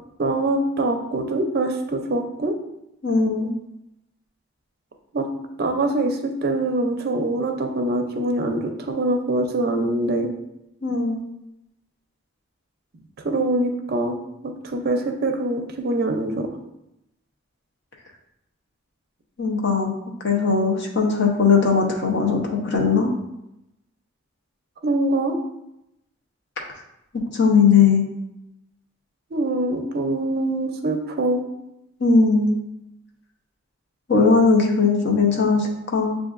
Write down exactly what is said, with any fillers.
나갔다 왔거든? 날씨도 좋았고. 음. 막 나가서 있을 때는 엄청 우울하다거나 기분이 안 좋다거나 그러진 않는데 음. 들어오니까 막 두 배, 세 배로 기분이 안 좋아. 뭔가 밖에서 시간 잘 보내다가 들어가서 더 그랬나? 그런가? 걱정이네. 음, 너무 슬퍼. 음. 뭘 하면 기분이 좀 괜찮아질까?